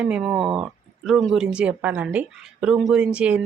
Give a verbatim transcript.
మేము రూమ్ గురించి చెప్పానండి. రూమ్ గురించి